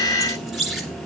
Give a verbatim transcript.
(no speech)